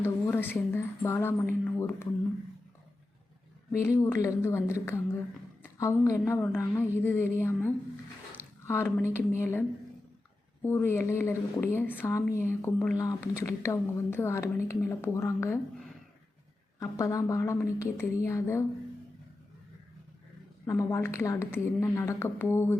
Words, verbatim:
அந்த ஊரை சேர்ந்த பாலாமணின்னு ஒரு பொண்ணு வெளியூர்லேருந்து வந்திருக்காங்க. அவங்க என்ன பண்ணுறாங்கன்னா, இது தெரியாமல் ஆறு மணிக்கு மேலே ஊர் எல்லையில் இருக்கக்கூடிய சாமியை கும்பிடலாம் அப்படின்னு சொல்லிட்டு அவங்க வந்து ஆறு மணிக்கு மேலே போகிறாங்க. அப்போ தான் பாலாமணிக்கே தெரியாத நம்ம வாழ்க்கையில் அடுத்து என்ன நடக்க போகுது